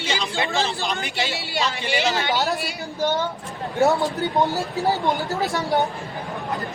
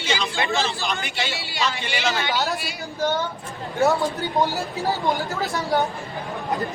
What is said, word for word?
आंबेडकर आम्ही काही केलेला नाही. बारा सेकंद गृहमंत्री बोललेत की नाही बोलले तेवढं सांगा.